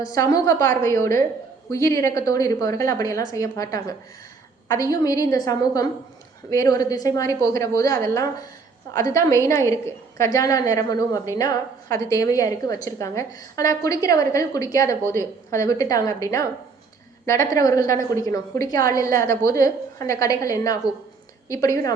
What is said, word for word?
சமூக பார்வையோடு உயிர் இரக்கத்தோடு இருப்பவர்கள் அப்படியெல்லாம் செய்ய மாட்டாங்க. அதையும் மீறி இந்த சமூகம் வேறொரு திசை மாறி போகிற போது அதெல்லாம் அதுதான் மெயினாக இருக்குது. கஜானா நிரம்பணும் அப்படின்னா அது தேவையாக இருக்குது, வச்சுருக்காங்க. ஆனால் குடிக்கிறவர்கள் குடிக்காத போது அதை விட்டுட்டாங்க அப்படின்னா நடத்துகிறவர்கள் தானே குடிக்கணும். குடிக்க ஆள் இல்லாத போது அந்த கடைகள் என்ன ஆகும்? இப்படியும்